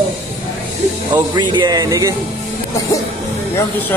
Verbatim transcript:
Oh, greedy ass nigga. Yeah, I'm just trying